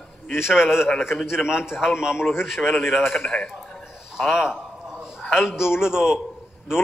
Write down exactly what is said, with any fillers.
iyo shabeellada la kala jiray maanta hal maamulo Hirshabeelle la yiraahdo ka dhaxeeya ha hal dawlado